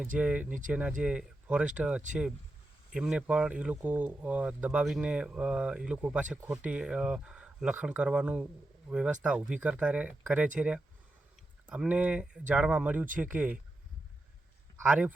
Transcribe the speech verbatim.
જે નીચેના જે ફોરેસ્ટ છે એમને પણ એ લોકો દબાવીને એ લોકો પાસે ખોટી લખાણ કરવાનું વ્યવસ્થા ઊભી કરતા રહે કરે છે. અમને જાણવા મળ્યું છે કે આરએફ